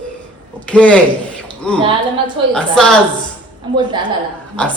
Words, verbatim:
Okay. Mm. Asazi.